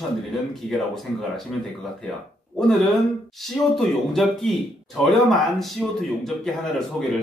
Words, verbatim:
추천드리는 기계라고 생각을 하시면 될 것 같아요. 오늘은 씨 오 투 용접기, 저렴한 씨 오 투 용접기 하나를 소개를